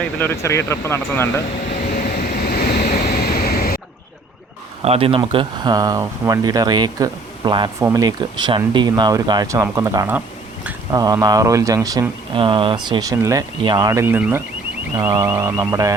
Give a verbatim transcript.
ഇതിലൊരു ചെറിയ ട്രിപ്പ് നടത്തുന്നുണ്ട്. ആദ്യം നമുക്ക് വണ്ടിയുടെ റേക്ക് പ്ലാറ്റ്ഫോമിലേക്ക് ഷണ്ട് ചെയ്യുന്ന ആ ഒരു കാഴ്ച നമുക്കൊന്ന് കാണാം. നാഗർകോവിൽ ജംഗ്ഷൻ സ്റ്റേഷനിലെ യാർഡിൽ നിന്ന് നമ്മുടെ